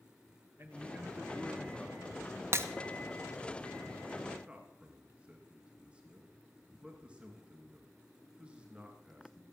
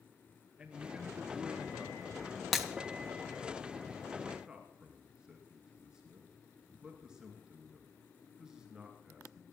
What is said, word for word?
And even if it were cock crow, said he to the smith, let the simpleton go. This is not passing